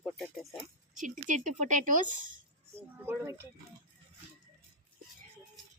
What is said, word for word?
potatoes Chitti Chitti potatoes